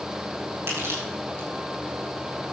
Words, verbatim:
(no speech)